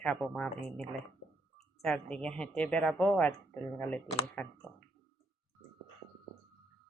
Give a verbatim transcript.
খাবো মা আমি মিলে, চারদিকে হেঁটে বেড়াবো আর তেল গালে দিয়ে হাঁটবো।